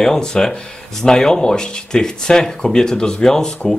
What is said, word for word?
Znajomość tych cech kobiety do związku